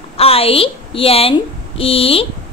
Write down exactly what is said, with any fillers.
I N E